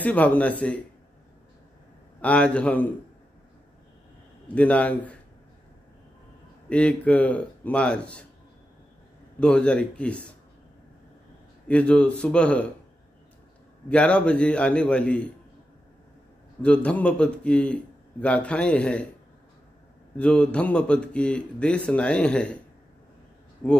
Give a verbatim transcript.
इसी भावना से आज हम दिनांक एक मार्च दो हज़ार इक्कीस ये जो सुबह ग्यारह बजे आने वाली जो धम्मपद की गाथाएं हैं, जो धम्मपद की देशनाएं हैं, वो